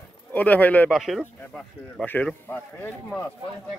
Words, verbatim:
Ou leva ele aí baixeiro? É baixeiro. Baixeiro? Baixeiro, mas pode entregar.